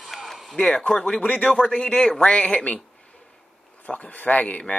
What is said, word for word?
Yeah, of course, what he, what he do? First thing he did, ran, hit me. Fucking faggot, man.